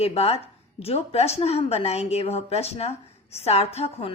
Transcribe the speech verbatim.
के बाद जो प्रश्न हम बनाएंगे वह प्रश्न सार्थक होना